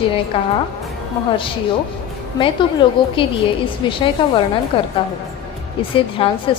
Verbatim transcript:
जी ने कहा, महर्षियों, मैं तुम लोगों के लिए इस विषय का वर्णन करता हूँ, इसे ध्यान से